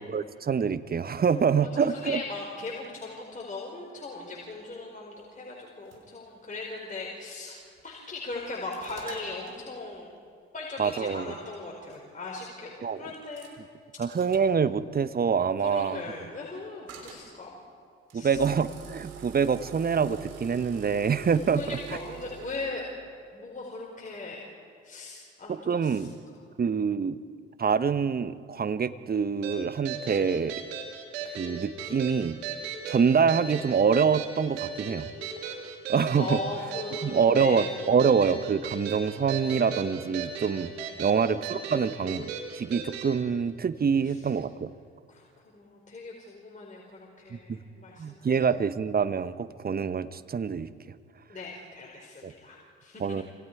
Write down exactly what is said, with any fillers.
이걸 추천드릴게요. 저 그게 막 개봉 전부터도 엄청 이제 봉준호 감독 해가지고 엄청 그랬는데 딱히 그렇게 막 반응이 엄청 폭발적이진 맞아요. 않았던 것 같아요. 아쉽게도. 어, 그런데 흥행을 못해서 아마 그러게 왜 흥을 못했을까? 구백억, 구백억 손해라고 듣긴 했는데, 그니까 근데 왜 뭐가 그렇게 안 좋았을까? 조금 그 다른 관객들한테 그 느낌이 전달하기 좀 어려웠던 것 같긴 해요. 아 좀 어려워, 그런데 어려워요. 그 감정선이라든지 좀 영화를 풀어가는 방식이 조금 특이했던 것 같아요. 그렇구나. 되게 궁금하네요. 그렇게 기회가 말씀하시니까. 되신다면 꼭 보는 걸 추천드릴게요. 네, 네. 알겠습니다. 저는